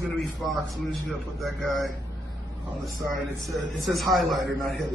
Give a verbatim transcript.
It's gonna be Fox. We're just gonna put that guy on the side. It says it says highlighter, not Hitler.